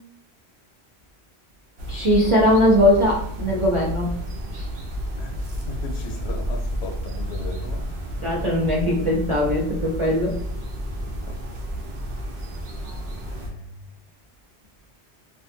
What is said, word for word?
Ci sarà una svolta nel governo. Ci sarà una svolta nel governo. Tra l'altro non è che pensavo io per quello.